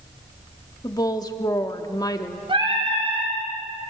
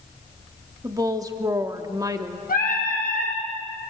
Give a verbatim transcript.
The bulls roared mightily.